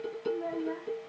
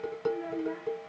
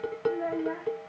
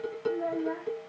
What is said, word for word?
La la.